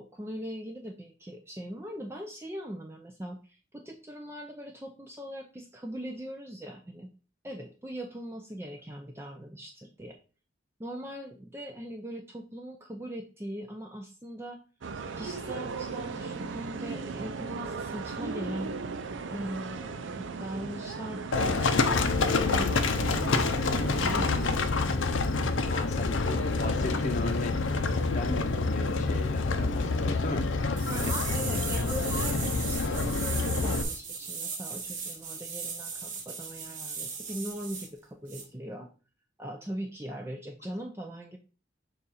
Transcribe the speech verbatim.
Konuyla ilgili de bir iki şeyim var da ben şeyi anlamıyorum. Mesela bu tip durumlarda böyle toplumsal olarak biz kabul ediyoruz ya hani evet bu yapılması gereken bir davranıştır diye. Normalde hani böyle toplumun kabul ettiği ama aslında kişisel açıdan düşündüğümde yapılması saçma gelen ım, davranışlar Ya sen bu bahsettiğin örnekten mi bir şey yapmak istiyorsun, değil mi? evet yani böyle herkesin çok varmış için mesela o çocuğun orada yerinden kalkıp adama yer vermesi bir norm gibi kabul ediliyor. Aa, tabii ki yer verecek canım falan gibi